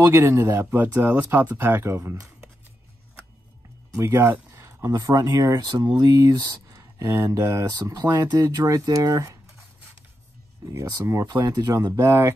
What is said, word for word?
We'll get into that, but uh, let's pop the pack open. We got on the front here some leaves and uh, some plantage right there. You got some more plantage on the back.